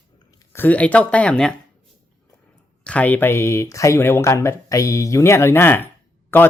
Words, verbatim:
คือไอ้เจ้าแต้มเนี่ยใครไปใครอยู่ในวงการไอ้ยูเนียนอารีนาก็